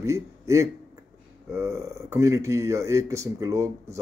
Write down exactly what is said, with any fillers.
भी एक कम्युनिटी या एक किस्म के लोग